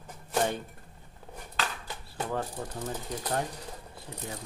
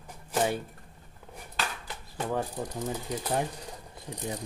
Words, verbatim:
তাই সবার প্রথমের যে কাজ সেটি